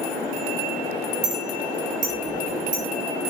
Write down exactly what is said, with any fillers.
(no speech)